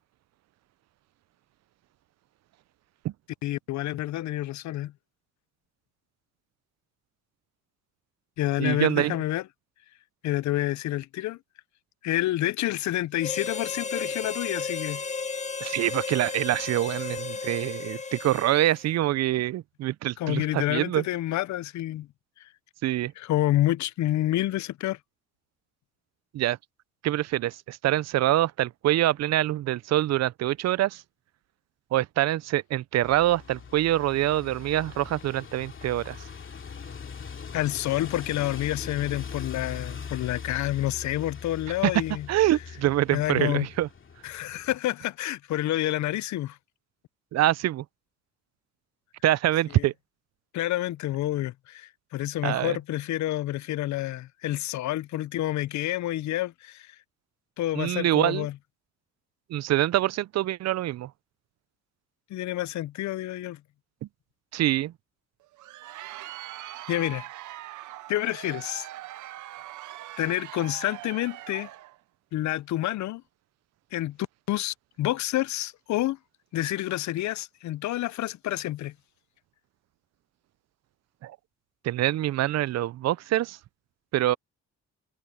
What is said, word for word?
Sí, igual es verdad, tenías razón, ¿eh? Ya, dale, a ¿Y qué ver, onda ahí? déjame ver. Mira, te voy a decir el tiro. El, de hecho, el setenta y siete por ciento eligió la tuya, así que Sí, pues que la, el ácido, weón, te, te corroe así como que mientras te como lo que estás literalmente viendo. te mata, así, Sí, como much, mil veces peor. ya. ¿Qué prefieres? ¿Estar encerrado hasta el cuello a plena luz del sol durante ocho horas? ¿O estar ence- enterrado hasta el cuello rodeado de hormigas rojas durante veinte horas? Al sol, porque las hormigas se me meten por la, por la cara, no sé, por todos lados y Se te me meten da por el como hoyo. por el hoyo de la nariz, sí, po. Ah, sí, pues, Así que claramente. claramente, po, obvio. Por eso A ver, mejor prefiero, prefiero la, el sol, por último me quemo y ya puedo mm, pasar como igual, por... un setenta por ciento opinó lo mismo. Tiene más sentido, digo yo. Sí, Ya mira, ¿qué prefieres? ¿Tener constantemente la, tu mano en tus boxers o decir groserías en todas las frases para siempre? tener mi mano en los boxers, pero